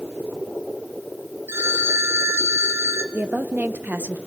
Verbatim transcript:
The above named passage